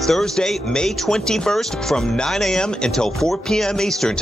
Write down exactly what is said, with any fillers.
Thursday, May twenty-first from nine a m until four p m Eastern Time.